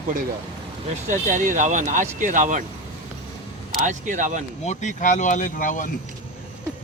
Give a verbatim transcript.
पड़ेगा। भ्रष्टाचारी रावण, आज के रावण, आज के रावण, मोटी खाल वाले रावण।